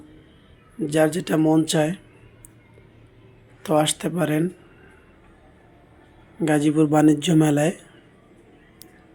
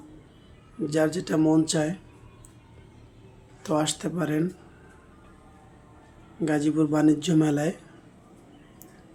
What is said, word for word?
যার যেটা মন চায় তো আসতে পারেন গাজীপুর বাণিজ্য মেলায়।